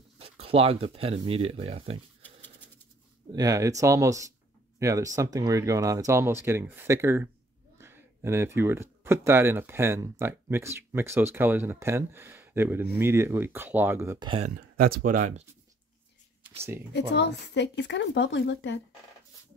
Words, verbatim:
clog the pen immediately, I think. Yeah, it's almost, yeah, there's something weird going on. It's almost getting thicker. And then if you were to put that in a pen, like mix, mix those colors in a pen, it would immediately clog the pen. That's what I'm seeing. It's all thick. It's kind of bubbly. Look, Dad.